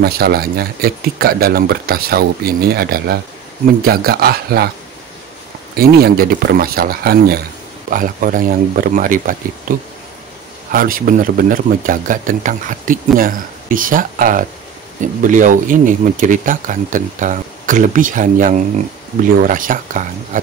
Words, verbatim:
Masalahnya etika dalam bertasawuf ini adalah menjaga akhlak. Ini yang jadi permasalahannya. Akhlak orang yang bermakrifat itu harus benar-benar menjaga tentang hatinya. Di saat beliau ini menceritakan tentang kelebihan yang beliau rasakan